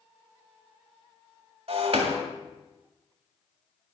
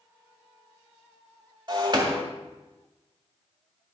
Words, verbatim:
(no speech)